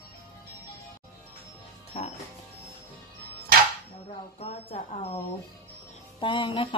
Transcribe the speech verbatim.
ค่ะแล้วเราก็จะเอาแป้งนะคะ